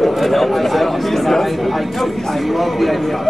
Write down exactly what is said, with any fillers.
I love the idea.